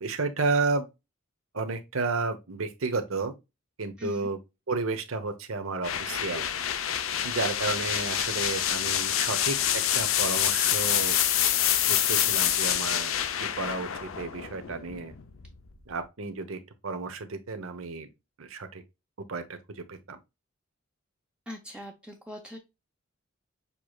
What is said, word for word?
বিষয়টা অনেকটা ব্যক্তিগত। কিন্তু হুম, পরিবেশটা হচ্ছে আমার অফিসিয়াল। যার কারণে আসলে আমি সঠিক একটা পরামর্শ খুঁজতেছিলাম যে আমার কি করা উচিত এই বিষয়টা নিয়ে। আপনি যদি একটু পরামর্শ দিতেন আমি সঠিক উপায়টা খুঁজে পেতাম। আচ্ছা আপনার কথা